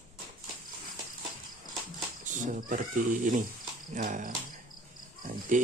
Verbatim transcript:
seperti ini. Nah, nanti